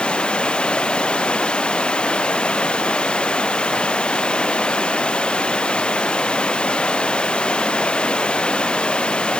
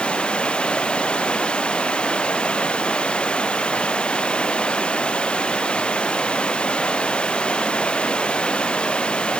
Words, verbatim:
(no speech)